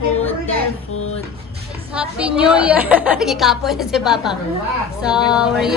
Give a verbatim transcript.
food, their food. Happy New Year! Ikapoy na si Papa. So, we're